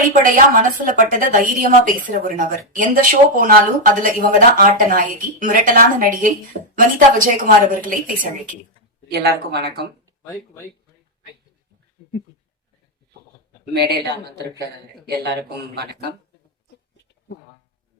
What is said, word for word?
வெளிப்படையா மனசுல பட்டத தைரியமா பேசுற ஒரு நபர். எந்த ஷோ போனாலும் அதுல இவங்கதான் ஆட்ட நாயகி, மிரட்டலான நடிகை வனிதா விஜயகுமார் அவர்களை பேச அழைக்கிறேன். எல்லாருக்கும் வணக்கம். மேடையில அமர்ந்திருக்க எல்லாருக்கும் வணக்கம்.